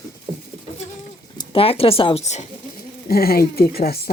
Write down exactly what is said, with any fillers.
Так, красавці. Ай, ти красавці.